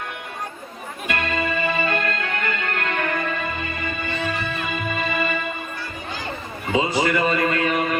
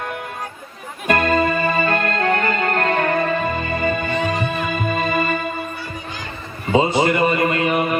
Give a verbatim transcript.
बोल शेरा वाली मैया